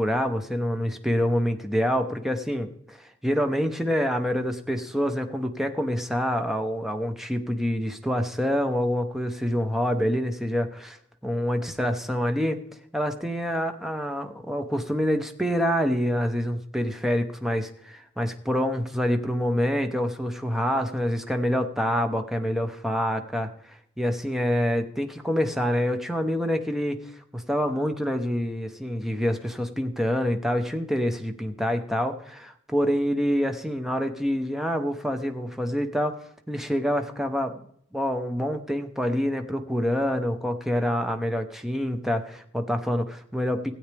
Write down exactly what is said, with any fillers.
procurar, você não, não esperou o momento ideal, porque assim, geralmente, né, a maioria das pessoas, né, quando quer começar al- algum tipo de, de situação, alguma coisa, seja um hobby ali, né, seja uma distração ali, elas têm a, a- o costume, né, de esperar ali, às vezes uns periféricos mais, mais prontos ali para o momento, é o seu churrasco, né, às vezes quer melhor tábua, quer melhor faca, e assim, é, tem que começar, né? Eu tinha um amigo, né, que ele gostava muito, né, de, assim, de ver as pessoas pintando e tal, e tinha o interesse de pintar e tal, porém ele, assim, na hora de, de, ah, vou fazer, vou fazer e tal, ele chegava, ficava, ó, um bom tempo ali, né, procurando qual que era a melhor tinta, ou tá falando o melhor